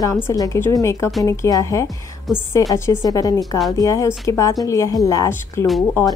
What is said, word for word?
आराम से लगे। जो भी मेकअप मैंने किया है उससे अच्छे से मैंने निकाल दिया है। उसके बाद मैंने लिया है लैश ग्लू और